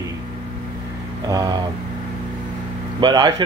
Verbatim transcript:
Uh, but I should